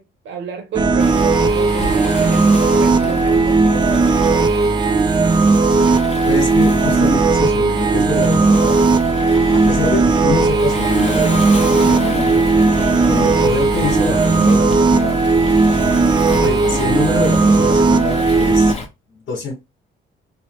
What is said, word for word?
hablar con Es que justamente es eso, es de la a pesar de que tú no sepas manejar el correo que dice la computadora, o sea, si el número de la computadora es doscientos